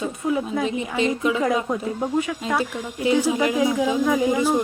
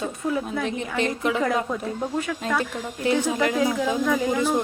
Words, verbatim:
फुलत नाही आणि ती कडक होते. बघू शकता इथे सुद्धा तेल गरम झालेलं नव्हतं.